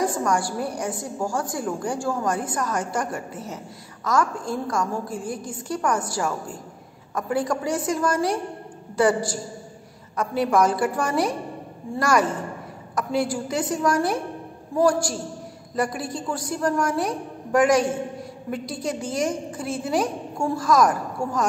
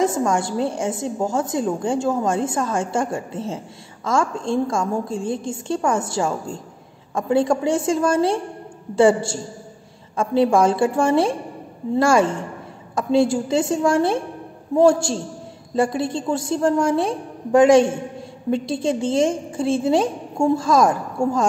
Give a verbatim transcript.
समाज में ऐसे बहुत से लोग हैं जो हमारी सहायता करते हैं। आप इन कामों के लिए किसके पास जाओगे? अपने कपड़े सिलवाने? दर्जी। अपने बाल कटवाने? नाई। अपने जूते सिलवाने? मोची। लकड़ी की कुर्सी बनवाने? बढ़ई। मिट्टी के दिए खरीदने? कुम्हार। कुम्हार